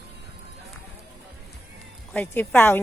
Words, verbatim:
ข่อยสิฟ้าว